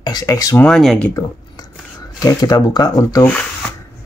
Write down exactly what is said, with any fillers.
X X semuanya gitu. Oke, kita buka untuk